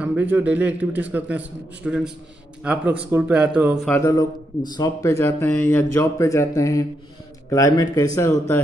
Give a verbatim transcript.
हम भी जो डेली एक्टिविटीज़ करते हैं स्टूडेंट्स, आप लोग स्कूल पे आते हो, फादर लोग शॉप पे जाते हैं या जॉब पे जाते हैं, क्लाइमेट कैसा होता है,